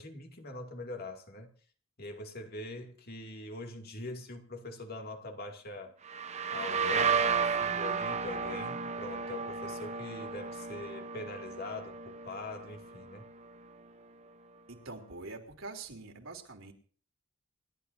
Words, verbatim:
de mim que minha nota melhorasse, né? E aí você vê que hoje em dia, se o professor dá nota baixa a alguém, um filho ali de alguém, pronto, é o professor que deve ser penalizado, culpado, enfim, né? Então, pô, é porque assim, é basicamente